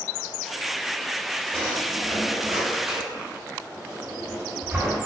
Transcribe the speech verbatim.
(no speech)